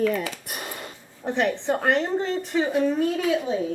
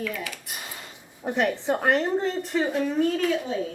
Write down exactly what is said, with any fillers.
yet. Okay, so I am going to immediately